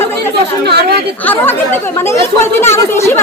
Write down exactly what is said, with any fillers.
আরো আগে দেবে মানে এই কয়েকদিন আরো বেশি